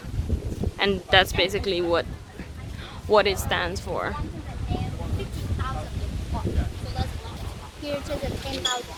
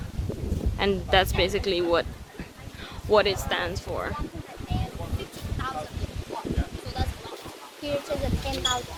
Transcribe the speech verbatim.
and that's basically what what it stands for. Here it says ten thousand.